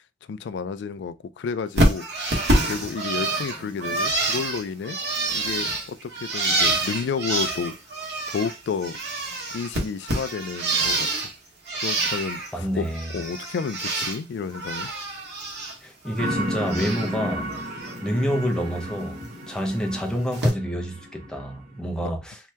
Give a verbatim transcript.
점차 많아지는 것 같고, 그래가지고 결국 이게 열풍이 불게 되고, 그걸로 인해 이게 어떻게든 이제 능력으로 또 더욱더 인식이 심화되는 것 같아. 그렇다면 맞네. 어, 어, 어떻게 하면 좋지? 이런 생각은. 이게 진짜 외모가 능력을 넘어서 자신의 자존감까지도 이어질 수 있겠다. 뭔가